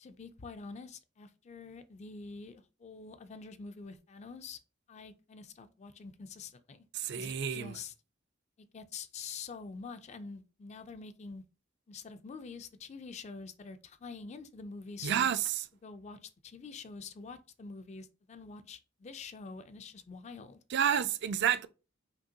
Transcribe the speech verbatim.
to be quite honest, after the whole Avengers movie with Thanos, I kind of stopped watching consistently. Same. It, just, it gets so much, and now they're making, instead of movies, the T V shows that are tying into the movies. So yes! You have to go watch the T V shows to watch the movies, to then watch this show, and it's just wild. Yes, exactly.